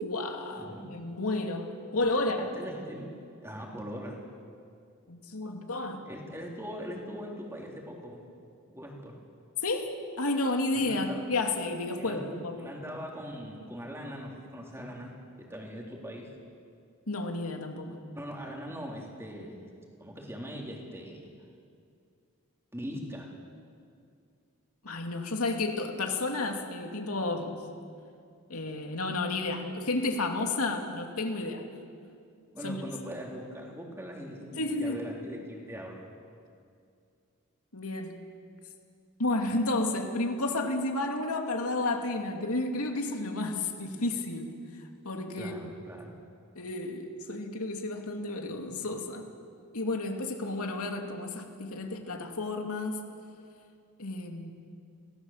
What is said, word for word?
¡Wow! Me muero. Por hora. Él es- ah, por hora. Es un montón. Él, él estuvo, él estuvo en tu país hace poco, Weston. ¿Sí? Ay, no, ni idea. ¿Qué hace? Videojuegos. Él, él andaba con, con Alana, no sé si conoces a Alana, que también es de tu país. No, ni idea tampoco. No, no, Alana no, este, ¿cómo que se llama ella? Este, Milka. Ay, no, yo sabes que to- personas eh, tipo. eh, no, no, ni idea. Gente famosa, no tengo idea. Son Bueno, cuando los. puedas buscar, búscalas Sí, y, y sí, ya verás sí. de quién te hablo. Bien. Bueno, entonces, prim- cosa principal uno, perder la pena. Creo, creo que eso es lo más difícil, Claro, porque claro. eh, soy, creo que soy bastante vergonzosa. Y bueno, después es como, bueno, ver como esas diferentes plataformas. eh,